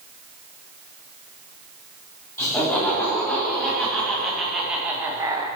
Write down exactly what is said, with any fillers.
(no speech)